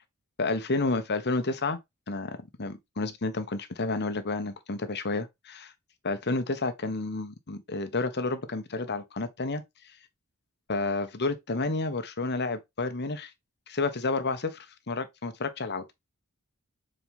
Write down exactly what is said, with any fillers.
في ألفين و... في ألفين وتسعة انا بمناسبة ان انت ما كنتش متابع، انا اقول لك بقى انا كنت متابع شوية. في ألفين وتسعة كان دوري ابطال اوروبا كان بيتعرض على القناة التانية. ففي دور الثمانية برشلونة لاعب بايرن ميونخ، كسبها في الذهاب أربعة صفر. في مرة- فما اتفرجتش على العودة.